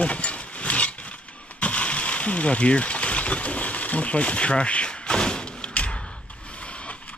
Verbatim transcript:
What do we got here? Looks like the trash.